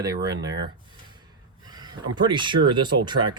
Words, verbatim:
they were in there. I'm pretty sure this old tractor